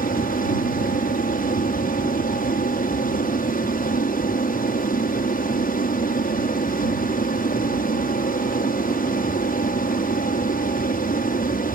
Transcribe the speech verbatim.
(no speech)